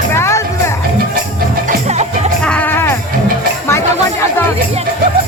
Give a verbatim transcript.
ব্যাস ব্যাস। হ্যাঁ মাইক্রোফোন